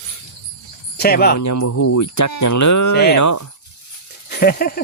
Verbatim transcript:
แช่บ่ยังบ่ฮู้จักหยังเลยเนาะ